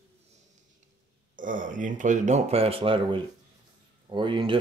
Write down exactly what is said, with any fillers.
Uh, you can play the don't pass ladder with it, or you can just